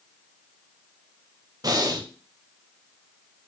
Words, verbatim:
(no speech)